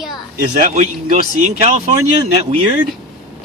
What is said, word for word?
Yeah. Is that what you can go see in California? Isn't that weird?